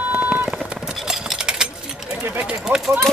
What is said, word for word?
Weg hier, weg hier, komm, komm, komm.